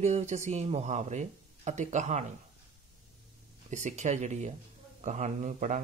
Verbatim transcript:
Video ਵਿੱਚ ਅਸੀਂ ਮੁਹਾਵਰੇ ਅਤੇ ਕਹਾਣੀ ਦੀ ਸਿੱਖਿਆ ਜਿਹੜੀ ਹੈ ਕਹਾਣੀ ਨੂੰ ਪੜਾਂਗੇ।